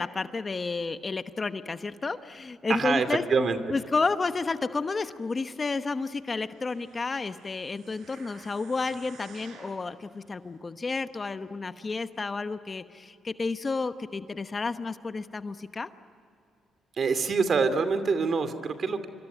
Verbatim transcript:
la parte de electrónica, ¿cierto? Ajá, Entonces, pues, efectivamente. ¿cómo fue ese salto? ¿Cómo descubriste esa música electrónica, este, en tu entorno? O sea, ¿hubo alguien también o que fuiste a algún concierto, a alguna fiesta o algo que que te hizo que te interesaras más por esta música? Eh, sí, o sea, realmente unos creo que lo que